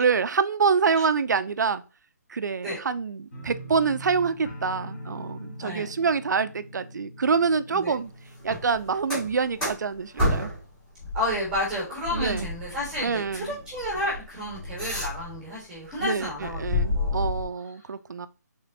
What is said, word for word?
를 한 번 사용하는 게 아니라 그래 네. 한 백 번은 사용하겠다. 어, 저게 네. 수명이 닿을 때까지. 그러면은 조금 네. 약간 마음의 위안이 가지 않으실까요? 아, 네, 맞아요. 그러면 네. 되는데 사실 네. 이제 트레킹을 할 그런 대회를 나가는 게 사실 흔하지 네. 않아가지고. 네. 어, 그렇구나.